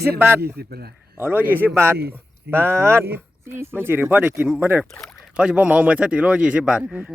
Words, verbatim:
สิบบาทอ๋อโลยี่สิบบาทบาทมันสิหรือพ่อได้กินมันเขาจะบ่เมาเหมือนสติโลยี่สิบบาท